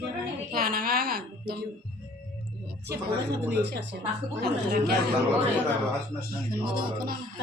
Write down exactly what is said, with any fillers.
Lanangan tum. Siapa orang satu Indonesia siapa? Aku bukan.